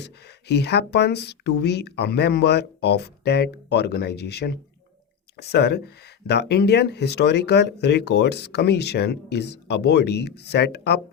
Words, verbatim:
he happens to be a member of that organization? Sir, the Indian Historical Records Commission is a body set up